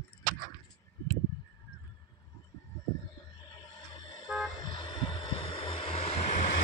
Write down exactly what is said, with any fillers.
(no speech)